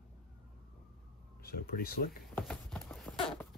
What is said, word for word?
So pretty slick.